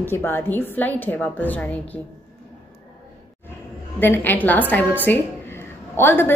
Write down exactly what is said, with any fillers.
के बाद ही फ्लाइट है वापस जाने की। Then at last I would say all the best